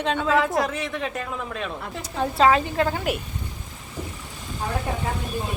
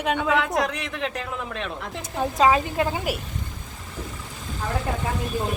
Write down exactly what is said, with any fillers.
ചെറിയ ഇത് കെട്ടിയാക്കണം നമ്മുടെയാണോ അത് ചാഴ്ച കിടക്കണ്ടേ അവിടെ കിടക്കാൻ വേണ്ടിട്ട്